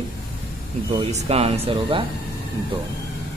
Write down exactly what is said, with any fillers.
दो, इसका आंसर होगा दो।